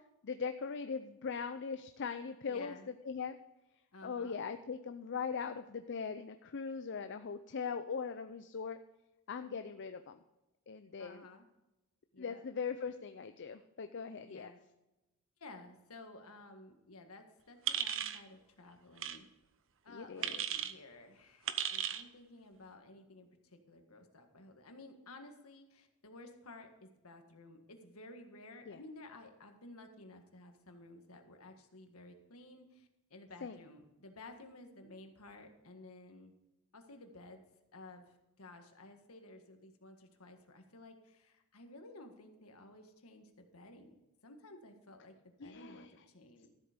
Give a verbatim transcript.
the decorative brownish tiny pillows Yeah. that they have. Oh Uh-huh. yeah, I take them right out of the bed in a cruise or at a hotel or at a resort. I'm getting rid of them. And then Uh-huh. that's the Yep. very first thing I do. But go ahead, yes. Yes. Yeah, so um yeah, that's that's the downside of traveling. It Uh let's is. see here. And I'm thinking about anything in particular grossed out by holding. I mean, honestly, the worst part is the bathroom. It's very rare. I Yeah, mean, there I I've been lucky enough to have some rooms that were actually very clean in the same. bathroom. The bathroom is the main part, and then I'll say the beds. Of gosh, I say there's at least once or twice where I feel like I really don't think they always change the bedding. Sometimes I felt like the bedding wasn't Yes. changed.